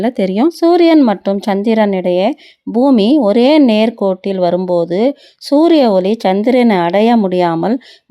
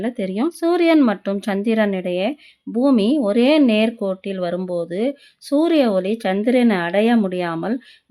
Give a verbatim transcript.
தெரியும். சூரியன் மற்றும் சந்திரன் இடையே பூமி ஒரே நேர்கோட்டில் வரும்போது சூரிய ஒளி சந்திரனை அடைய முடியாமல்